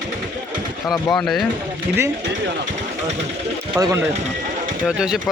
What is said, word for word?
చాలా బాగున్నాయి. ఇది పదకొండు అవుతుంది. ఇది వచ్చేసి